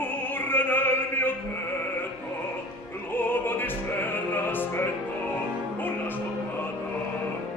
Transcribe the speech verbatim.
(no speech)